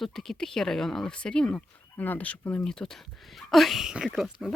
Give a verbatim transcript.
Тут такий тихий район, але все рівно не треба, щоб вони мені тут... Ой, як класно, да?